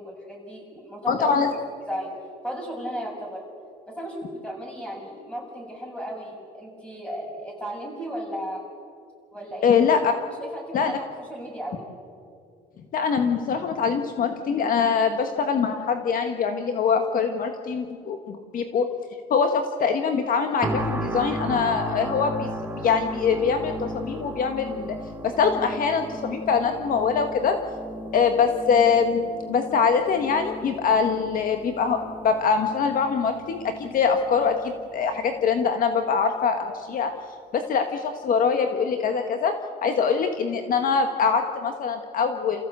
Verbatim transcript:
والحاجات دي اه مرتبطه طبعا لازم. بالجرافيك ديزاين، فهو ده شغلنا يعتبر. بس انا بشوفك بتعملي يعني ماركتنج حلو قوي. انت اتعلمتي ولا ولا آه ايه؟ لا انا شايفه انت لا لا بتتابعي السوشيال ميديا قوي. لا انا بصراحه ما اتعلمتش ماركتينج، انا بشتغل مع حد يعني بيعمل لي هو افكار الماركتينج، بيبقوا هو شخص تقريبا بيتعامل مع جرافيك ديزاين، انا هو بيس يعني بي- بيعمل تصاميم وبيعمل، بستخدم احيانا تصاميم في اعلانات مموله وكده. آه، بس آه، بس عاده يعني بيبقى ال- بيبقى هو- ببقى مش انا اللي بعمل ماركتينج، اكيد ليا افكار واكيد حاجات ترند انا ببقى عارفه امشيها، بس لا في شخص ورايا بيقول لي كذا كذا. عايزه اقول لك ان ان انا قعدت مثلا اول